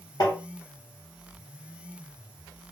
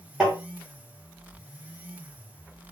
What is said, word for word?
(no speech)